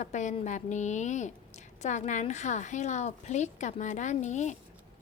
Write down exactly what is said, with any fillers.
จะเป็นแบบนี้จากนั้นค่ะให้เราพลิกกลับมาด้านนี้